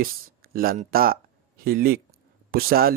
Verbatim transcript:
lanta, hilik, pusali,